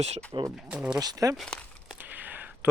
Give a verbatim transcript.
росте,